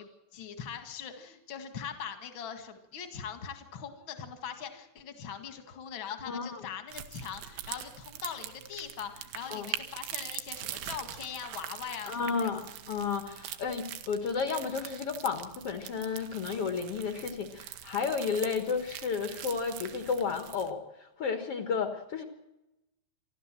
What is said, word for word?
集，他是就是他把那个什么，因为墙它是空的，他们发现那个墙壁是空的，然后他们就砸那个墙，然后就通到了一个地方，然后里面就发现了一些什么照片呀、娃娃呀。嗯嗯，呃，我觉得要么就是这个房子本身可能有灵异的事情，还有一类就是说，比如说一个玩偶，或者是一个就是。